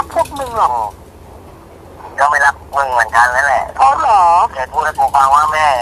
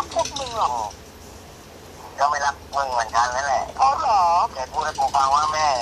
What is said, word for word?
พวกมึงหรอก็ไม่รักมึงเหมือนกันนั่นแหละอ๋อเหรอแกพูดให้กูฟังว่าแม่